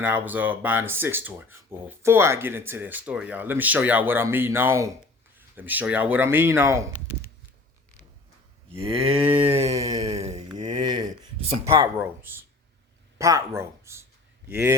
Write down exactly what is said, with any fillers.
when I was uh, buying a sex toy. But before I get into that story, y'all, let me show y'all what I'm eating on. Let me show y'all what I'm eating on. Yeah, yeah. Some pot rolls. Pot rolls. Yeah.